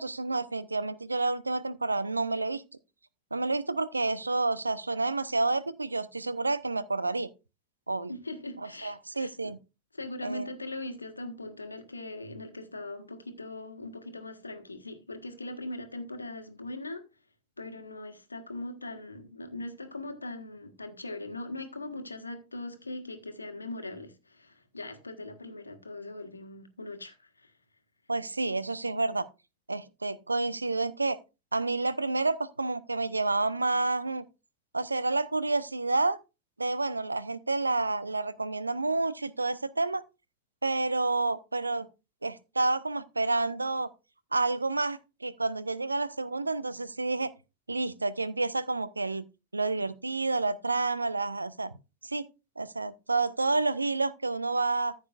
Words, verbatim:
entonces no, definitivamente yo la última temporada no me la he visto. No me lo he visto porque eso, o sea, suena demasiado épico y yo estoy segura de que me acordaría, obvio. O sea, sí, sí. eh, Seguramente te lo viste hasta un punto en el que, en el que estaba un poquito, un poquito más tranqui, sí, porque es que la primera temporada es buena, pero no está como tan, no, no está como tan, tan chévere, no, no hay como muchos actos que, que, que sean memorables. Ya después de la primera todo se vuelve un, un ocho. pues sí, eso sí es verdad. Este, coincido en que a mí la primera, pues como que me llevaba más, mm, o sea, era la curiosidad de, bueno, la gente la, la recomienda mucho y todo ese tema, pero, pero estaba como esperando algo más que cuando ya llega la segunda, entonces sí dije, listo, aquí empieza como que el, lo divertido, la trama, la, o sea, sí, o sea, todo, todos los hilos que uno va